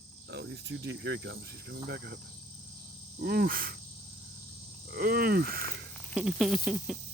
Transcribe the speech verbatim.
Oh, he's too deep. Here he comes. He's coming back up. Oof. Oof.